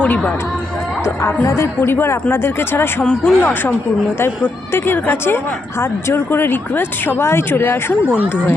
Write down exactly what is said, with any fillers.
পরিবার। তো আপনাদের পরিবার আপনাদেরকে ছাড়া সম্পূর্ণ অসম্পূর্ণ, তাই প্রত্যেকের কাছে হাত জোর করে রিকোয়েস্ট, সবাই চলে আসুন বন্ধু হয়ে।